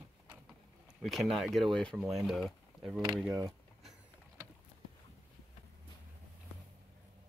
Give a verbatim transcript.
We cannot get away from Lando everywhere we go.